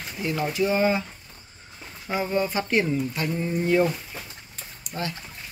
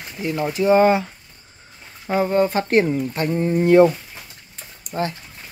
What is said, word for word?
thì nó chưa phát triển thành nhiều. Đây